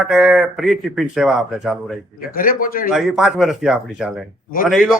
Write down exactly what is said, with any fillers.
માટે free tiffin સેવા આપણે ચાલુ રાખી છે. ઘરે પહોંચાડી એ પાંચ વર્ષથી આપણી ચાલે અને એ લોકો